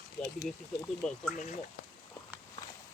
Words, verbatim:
Jadi guys, kita udah basah main nggak?